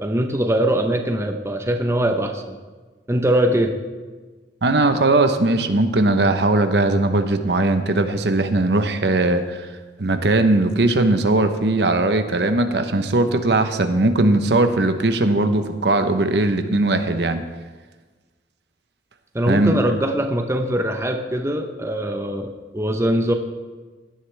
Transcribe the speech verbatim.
فان انتوا تغيروا اماكن هيبقى شايف ان هو هيبقى احسن. انت رايك ايه؟ انا خلاص ماشي، ممكن أجا- احاول اجهز انا بادجت معين كده بحيث ان احنا نروح آه، مكان لوكيشن نصور فيه على رأي كلامك عشان الصور تطلع احسن. ممكن نتصور في اللوكيشن برضه في القاعة الاوبر اير، الاتنين واحد يعني. انا ممكن فاهم. ارجح لك مكان في الرحاب كده، آه وزي نظام